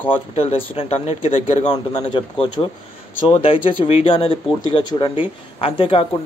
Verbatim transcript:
Hospital, restaurant అన్నిటికీ దగ్గరగా ఉంటుందని చెప్పుకోవచ్చు. సో దయచేసి వీడియో అనేది పూర్తిగా చూడండి. అంతేకాకుండా